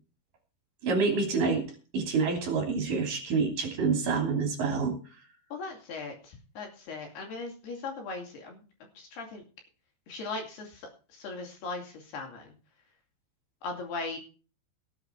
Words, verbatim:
It'll make eating out, eating out a lot easier if she can eat chicken and salmon as well. Well, that's it. That's it. I mean, there's there's other ways. that- I'm I'm just trying to think. If she likes a s- sort of a slice of salmon, other way